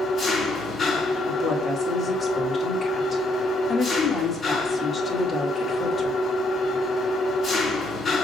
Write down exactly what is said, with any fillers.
The blood vessel is exposed and cut, and the two lines fastened to the delicate filter.